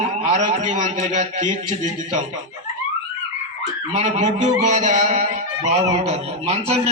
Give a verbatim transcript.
ఆరోగ్యవంతంగా తీర్చిదిద్దుతాం. మన బొడ్డు గోద బాగుంటుంది. మంచం